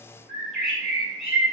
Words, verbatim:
(no speech)